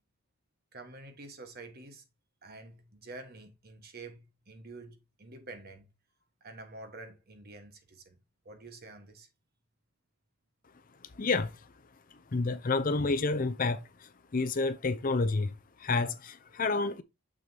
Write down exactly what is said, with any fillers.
community societies and journey in shape indu- independent and a modern Indian citizen. What do you say on this? Yeah, the, another major impact is uh, technology has had on